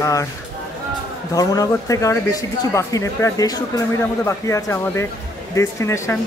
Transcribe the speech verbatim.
আর ধর্মনগর থেকে আর বেশি কিছু বাকি নেই, প্রায় দেড়শো কিলোমিটার মতো বাকি আছে আমাদের ডেস্টিনেশন